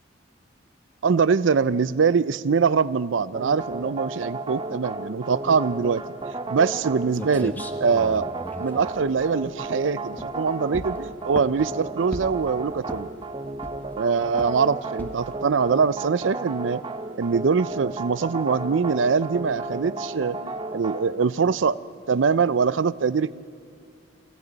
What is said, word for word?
اندريتد انا بالنسبه لي اسمين اغرب من بعض. انا عارف ان هم مش هيعجبوك تماما يعني، متوقعه من دلوقتي. بس بالنسبه لي اكليبس. آه من اكتر اللعيبه اللي في حياتي اللي شفتهم اندر ريتد هو ميروسلاف كلوزا و- ولوكا توني. آه ما اعرفش انت هتقتنع ولا لا، بس انا شايف ان ان دول في في مصاف المهاجمين. العيال دي ما خدتش ال- الفرصه تماما، ولا خدوا التقدير